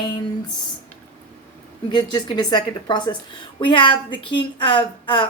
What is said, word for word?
Just give me a second to process. We have the King of uh,